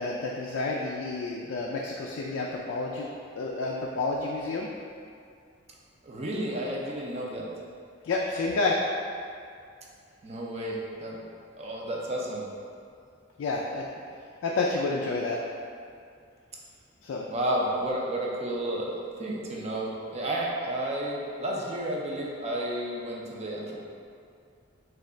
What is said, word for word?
the design, the, the Mexico City Anthropology uh, Anthropology Museum. Really? I, I didn't know that. Yep, same guy. No way. That, oh, that's awesome. Yeah, I, I thought you would enjoy that. So. Wow, what, what a cool thing to know. I, I last year I believe I went to the